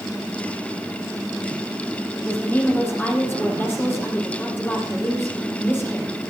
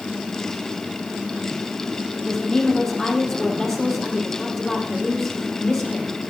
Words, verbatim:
Was the name of those islands or vessels under the Captabat Peru's miscarried?